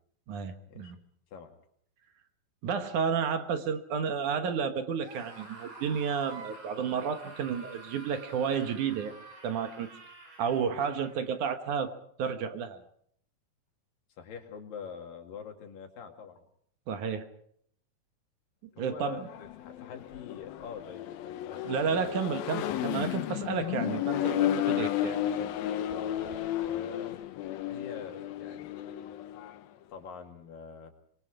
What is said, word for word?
أي. ماشي. سلام. بس فانا ع- بس انا هذا اللي بقول لك، يعني إن الدنيا بعض المرات ممكن تجيب لك هوايه جديده يعني انت ما كنت، او حاجه انت قطعتها ترجع لها. صحيح، رب ضارة نافعة طبعا. صحيح. هو طب. في في حالتي اه طيب اسألك. لا لا لا، كمل كمل كمل، انا كنت بسالك يعني فانت لغيت يعني. هو هي يعني طبعا